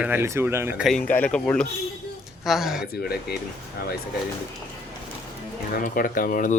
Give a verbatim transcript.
നല്ല ചൂടാണ്, കൈയും കാലൊക്കെ പൊള്ളും. ചൂടൊക്കെ ആയിരുന്നു. ആ പൈസ കാര്യമുണ്ട്. നമ്മൾ കൊടുക്കാൻ പോണത്